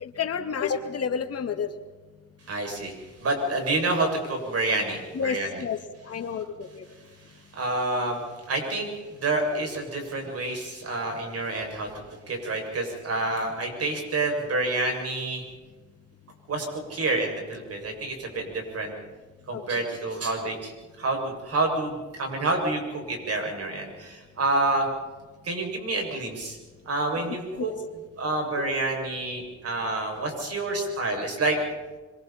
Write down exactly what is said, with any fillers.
It cannot match up to the level of my mother. I see. But uh, do you know how to cook biryani? Yes, Biryani. yes, I know how to cook it. Um, I think there is a different ways uh, in your end how to cook it, right? Because uh, I tasted biryani was cooked here in the Philippines. I think it's a bit different compared Okay. to how they how do how do I mean how do you cook it there on your end? Uh, can you give me a glimpse? Uh, when you cook Yes. uh, biryani, uh, what's your style? It's like